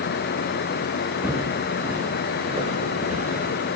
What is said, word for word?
(no speech)